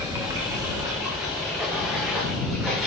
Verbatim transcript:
(no speech)